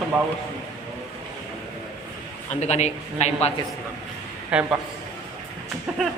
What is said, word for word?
బాగా వస్తుంది, అందుకని టైం పాస్ చేస్తున్నాం. Time pass